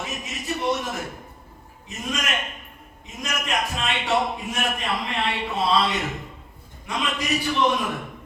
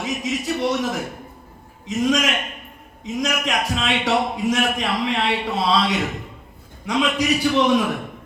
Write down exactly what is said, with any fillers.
ഈ തിരിച്ചു പോകുന്നത് ഇന്നലെ ഇന്നലത്തെ അച്ഛനായിട്ടോ ഇന്നലത്തെ അമ്മയായിട്ടോ ആകരുത്. നമ്മൾ തിരിച്ചു പോകുന്നത്